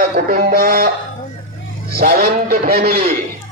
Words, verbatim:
कुटुंब सावंत फॅमिली